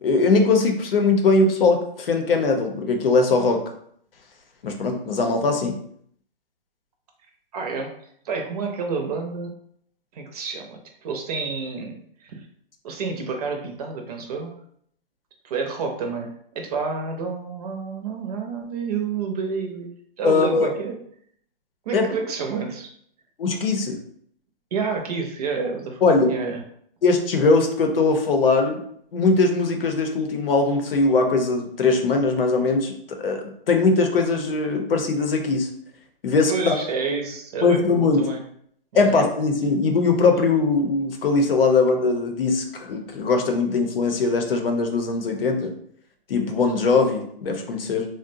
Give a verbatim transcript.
Eu, eu nem consigo perceber muito bem o pessoal que defende que é metal, porque aquilo é só rock. Mas pronto, mas há malta assim. Ah, é. Pá, é como aquela banda. Como é que se chama? Tipo, eles têm. Eles têm tipo a cara pintada, penso eu. Tipo, é de rock também. É tipo, I don't wanna love you, baby. Já sabe qual é que é? Como é, que- como é que se chama isso? Os Kiss. Yeah, Keith, yeah, what the fuck, Olha, yeah. estes Ghost que eu estou a falar, muitas músicas deste último álbum que saiu há coisa de três semanas, mais ou menos, t- eh, tem muitas coisas eh, parecidas a Kiss. E vê-se que Pois, dá. é isso. É Parece bem muito. também. É Yeah. pá, sim, sim. E, e o próprio vocalista lá da banda disse que, que gosta muito da influência destas bandas dos anos oitenta, tipo Bon Jovi, deves conhecer.